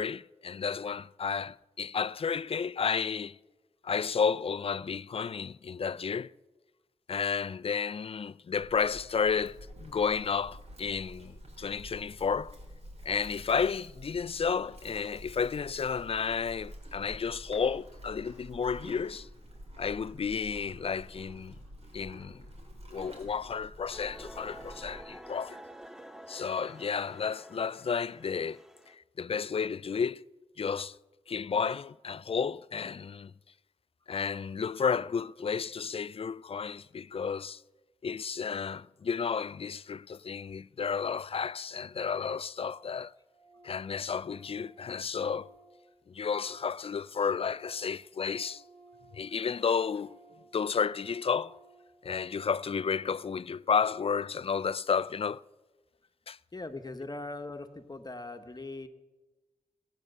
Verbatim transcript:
and that's when I at thirty k I I sold all my Bitcoin in, in that year, and then the price started going up in twenty twenty-four. And if I didn't sell, uh, if I didn't sell and I and I just hold a little bit more years, I would be like in in well, one hundred percent, two hundred percent in profit. So yeah, that's that's like the the best way to do it. Just keep buying and hold, and and look for a good place to save your coins, because it's uh, you know, in this crypto thing there are a lot of hacks and there are a lot of stuff that can mess up with you. So you also have to look for like a safe place. E- even though those are digital, and you have to be very careful with your passwords and all that stuff, you know. Yeah, because there are a lot of people that really